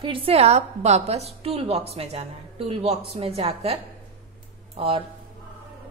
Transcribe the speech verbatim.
फिर से आप वापस टूल बॉक्स में जाना है। टूल बॉक्स में जाकर और